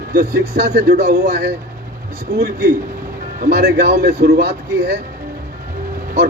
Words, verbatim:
जो शिक्षा से जुड़ा हुआ है, स्कूल की हमारे गांव में शुरुआत की है और